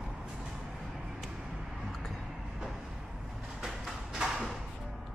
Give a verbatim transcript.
Oke.